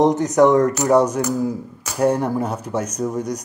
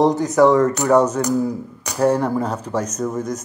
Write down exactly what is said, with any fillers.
Gold is our two thousand ten. I'm gonna have to buy silver this